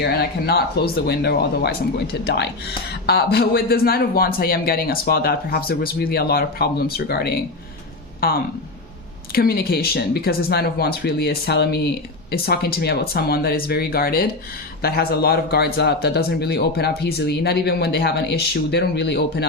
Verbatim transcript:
and I cannot close the window, otherwise I'm going to die. Uh, but with this Knight of Wands, I am getting as well that perhaps there was really a lot of problems regarding um, communication, because this Knight of Wands really is telling me, is talking to me about someone that is very guarded, that has a lot of guards up, that doesn't really open up easily. Not even when they have an issue, they don't really open up.